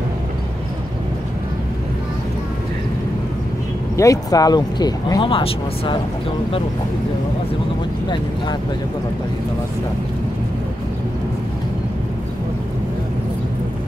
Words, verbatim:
Ja, itt szállunk ki. Ha máshol szállunk, azért mondom, hogy menjünk átmegyek oda a hídal aztán.